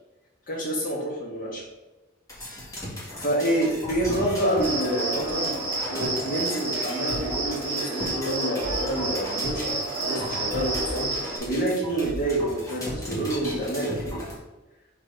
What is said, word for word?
كانش لسه مطروح في المناقشه. فايه بيظهر بقى وينزل بيلاقي مين يتضايق ويقول له بالامان